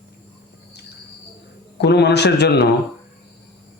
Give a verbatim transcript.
কোনো মানুষের জন্য